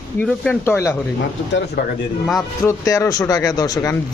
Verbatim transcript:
European টয়লা হরিণ মাত্র তেরোশো টাকা দিয়ে দিই, মাত্র তেরোশো টাকা দর্শক।